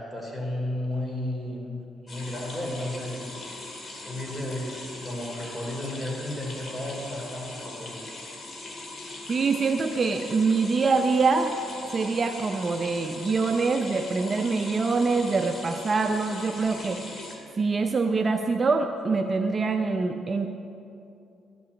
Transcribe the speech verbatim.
Adaptación muy, muy grande, entonces hubiese como que podido ser interpretada bastante poco. Sí, siento que mi día a día sería como de guiones, de aprenderme guiones, de repasarlos. Yo creo que si eso hubiera sido, me tendrían en, en